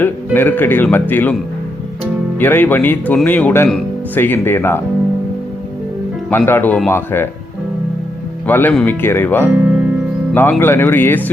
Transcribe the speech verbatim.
நெருக்கடிகள் மத்தியிலும் இறைவனி துணிவுடன் செய்கின்றேனா? மன்றாடுவோமாக. வல்லமை மிக்க இறைவா, நாங்கள் அனைவரும் இயேசு